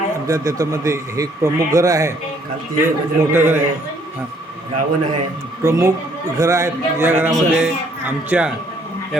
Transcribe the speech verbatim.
आमच्या त्याच्यामध्ये हे एक प्रमुख घर आहे, खालती मोठं घर आहे, हां गावन आहे, प्रमुख घरं आहेत. या घरामध्ये आमच्या